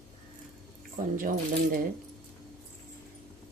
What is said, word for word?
கொஞ்சம் உளுந்து,